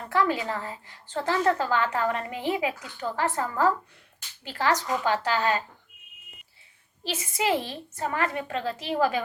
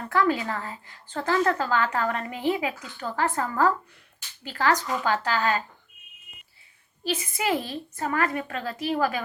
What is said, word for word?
का मिलना है। स्वतंत्र वातावरण में ही व्यक्तित्व का संभव विकास हो पाता है। इससे ही समाज में प्रगति व